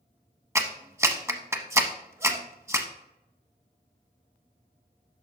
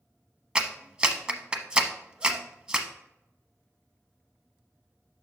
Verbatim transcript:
(no speech)